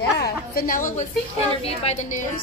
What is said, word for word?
Yeah, Vanilla was interviewed by the news.